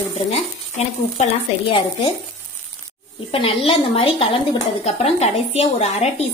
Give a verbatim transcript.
விட்டுருங்க. எனக்கு உப்பெல்லாம் சரியா இருக்கு. இப்ப நல்லா இந்த மாதிரி கலந்து விட்டதுக்கு அப்புறம் கடைசியா ஒரு அரை டீ